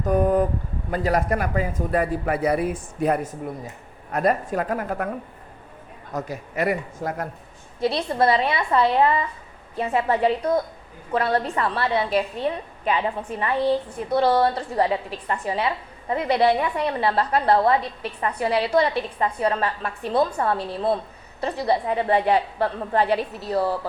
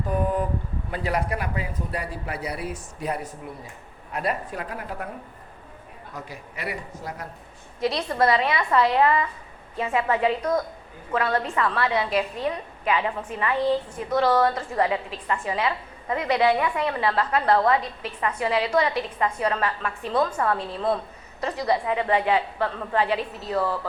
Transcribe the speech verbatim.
untuk menjelaskan apa yang sudah dipelajari di hari sebelumnya. Ada? Silakan angkat tangan. Oke, Erin, silakan. Jadi sebenarnya saya yang saya pelajari itu kurang lebih sama dengan Kevin, kayak ada fungsi naik, fungsi turun, terus juga ada titik stasioner. Tapi bedanya saya ingin menambahkan bahwa di titik stasioner itu ada titik stasioner maksimum sama minimum. Terus juga saya ada belajar mempelajari video